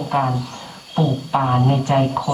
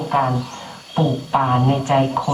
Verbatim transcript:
การปลูกป่าในใจคน